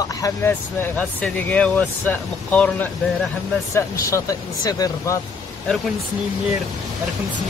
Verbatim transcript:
حماس غاسالي واس مقورن بارا حماس من الشاطئ نسيد الرباط ركن سنيمير ركن